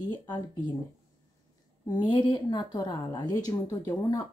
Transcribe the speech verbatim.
albine. Miere natural. Alegem întotdeauna